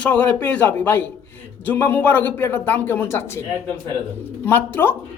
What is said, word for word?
সহকারে পেয়ে যাবে ভাই। জুম্মা মুবারকের পেয়ারটার দাম কেমন চাচ্ছে? একদম ছেড়ে দাও, মাত্র